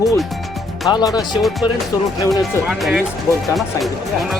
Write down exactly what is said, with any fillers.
पूल हा लढा शेवटपर्यंत सुरू ठेवण्याचं त्यांनी बोलताना सांगितलं.